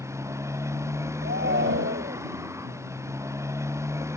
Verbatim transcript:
(no speech)